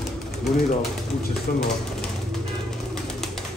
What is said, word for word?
Bunii da uče sve ovako.